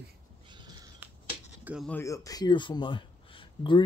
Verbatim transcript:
Got light up here for my grill.